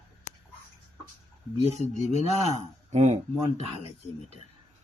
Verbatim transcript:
বিয়ে দেবে না, মনটা হালাইছে মেয়েটার।